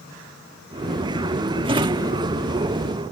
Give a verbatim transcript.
(no speech)